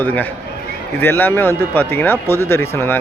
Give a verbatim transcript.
போதுங்க. இது எல்லாமே வந்து பார்த்திங்கன்னா பொது தரிசனம் தான்.